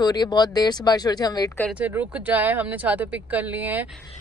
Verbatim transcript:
हो रही है, बहुत देर से बारिश हो रही थी, हम वेट कर रहे थे रुक जाए, हमने छाते पिक कर लिए हैं